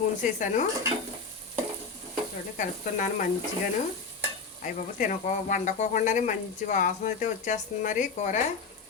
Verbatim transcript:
Spoons వేసాను. చూడండి కలుపుతున్నాను మంచిగాను. అయ్య బాబు తినకో వండుకోకుండానే మంచి వాసన అయితే వచ్చేస్తుంది మరి కూర.